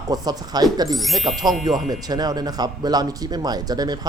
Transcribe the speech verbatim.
กด ซับสไครบ์ กระดิ่งให้กับช่อง Your Hamed Channel ด้วยนะครับเวลามีคลิปใหม่ๆจะได้ไม่พลาด